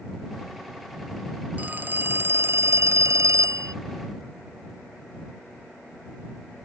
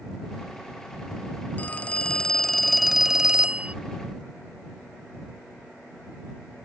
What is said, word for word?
(no speech)